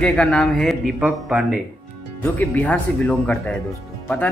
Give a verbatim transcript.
का नाम है दीपक पांडे, जो कि बिहार से बिलोंग करता है दोस्तों। पता